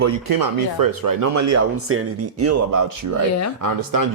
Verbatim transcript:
But you came at me yeah. first, right? Normally, I wouldn't say anything ill about you, right? Yeah. I understand